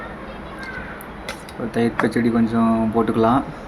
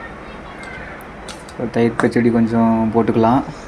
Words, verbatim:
தயிர் பச்சடி கொஞ்சம் போட்டுக்கலாம்.